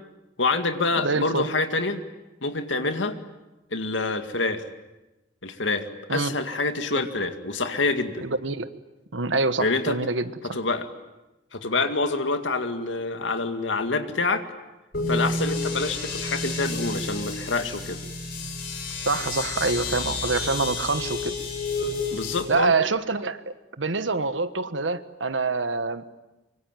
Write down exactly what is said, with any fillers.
وعندك بقى زي برضو الفل. حاجة تانية ممكن تعملها، ال- الفراخ. الفراخ اسهل امم حاجة تشويها الفراخ، وصحية جدا. جميلة. مم. ايوه لان صح، انت جميلة جدا صح. هتبقى هتبقى قاعد معظم الوقت على ال على ال على اللاب بتاعك. فالاحسن انت بلاش تاكل حاجات اللي فيها دهون عشان ما تحرقش وكده. صح صح، ايوه فاهم قصدك، عشان ما نتخنش وكده. بالظبط لا آه، اه. شفت انا بالنسبة لموضوع التخن ده، انا